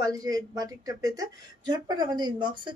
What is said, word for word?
বালিশের বাটিকটা পেতে ঝটপট আমাদের ইনবক্সে